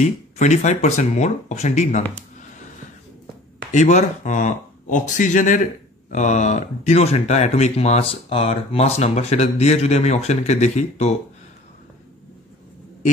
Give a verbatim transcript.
twenty-five percent more, option D none. এবার অক্সিজেনের ডিনোশনটা atomic মাস আর মাস number সেটা দিয়ে যদি আমি অক্সিজেনকে দেখি তো